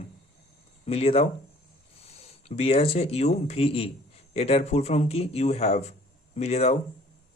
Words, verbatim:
মিলিয়ে দাও। বি আছে ইউ ভি ই, এটার ফুল ফর্ম কি? ইউ হ্যাভ, মিলিয়ে দাও।